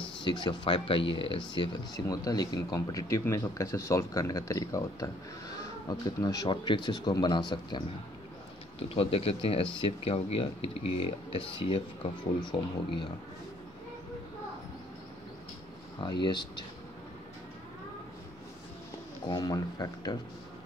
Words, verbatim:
Six या five का ये L C F L C M होता है, लेकिन कॉम्पिटिटिव में इसको कैसे सॉल्व करने का तरीका होता है और कितना शॉर्ट ट्रिक से इसको हम बना सकते हैं। तो थोड़ा देख लेते हैं एस सी एफ क्या हो गया। ये एस सी एफ का फुल फॉर्म हो गया हाईएस्ट कॉमन फैक्टर